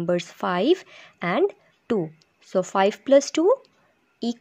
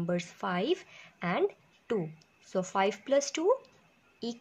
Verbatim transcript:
numbers five and two. So five plus two equals